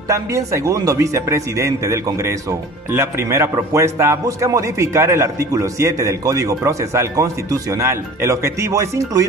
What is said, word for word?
también segundo vicepresidente del Congreso. La primera propuesta busca modificar el artículo siete del Código Procesal Constitucional. El objetivo es incluir